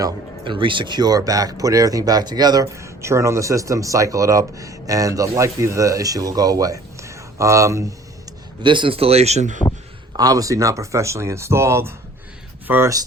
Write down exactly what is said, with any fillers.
and re-secure back, put everything back together, turn on the system, cycle it up, and uh, likely the issue will go away. Um, this installation, obviously not professionally installed. First,